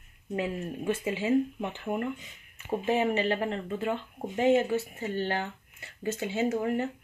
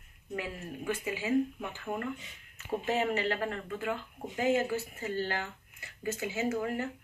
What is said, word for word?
من جوز الهند مطحونه، كوبايه من اللبن البودره، كوبايه جوز جوز الهند قلنا،